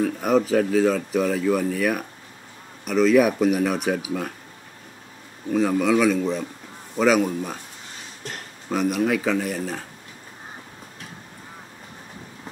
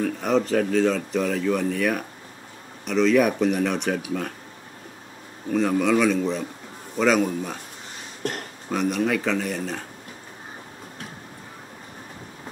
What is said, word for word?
outside de toda la yuanía, aroya con la outside ma, una malva lingura, orang ulma, mandangai kanayana.